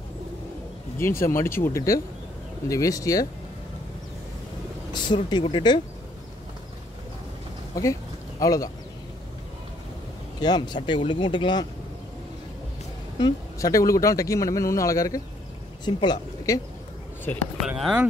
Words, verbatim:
ஜீன்ஸை மடித்து விட்டுட்டு இந்த வேஷ்டியை சுருட்டி விட்டுட்டு ஓகே அவ்வளோதான். ஓகே சட்டையை உள்ளுக்கும் விட்டுக்கலாம். ம் சட்டையை உள்ளுக்கு விட்டாலும் டக்கிங் பண்ணமே இன்னும் அழகாக இருக்குது சிம்பிளாக. ஓகே சரி பாருங்கள்